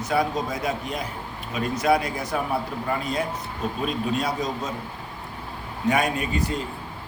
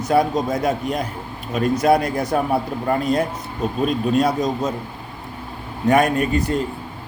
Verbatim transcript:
इंसान को पैदा किया है और इंसान एक ऐसा मात्र प्राणी है वो पूरी दुनिया के ऊपर न्याय नेकी से